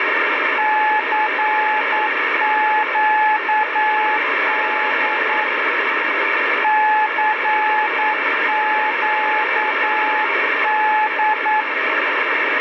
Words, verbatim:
(no speech)